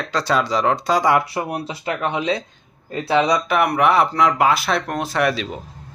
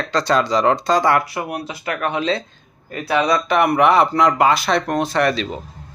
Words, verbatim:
একটা চার্জার, অর্থাৎ আটশো পঞ্চাশ টাকা হলে এই চার্জারটা আমরা আপনার বাসায় পৌঁছায় দিব।